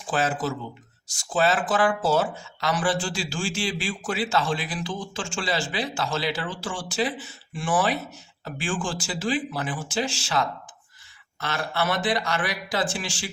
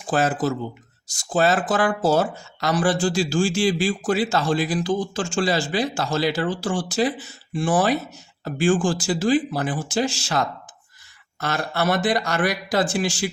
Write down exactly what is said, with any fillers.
Square করব। Square করার পর আমরা যদি দুই দিয়ে বিয়োগ করি তাহলে কিন্তু উত্তর চলে আসবে। তাহলে এটার উত্তর হচ্ছে নয় বিয়োগ হচ্ছে দুই মানে হচ্ছে সাত। আর আমাদের আরও একটা জিনিস